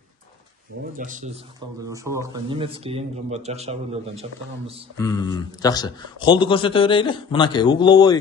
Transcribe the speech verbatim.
О, жақсы сақталды. Ошол убакта немецкий эң кымбат жакшы абыйлардан чаптаганбыз. Жакшы. Холду көрсөтө берейли. Мынакей угловой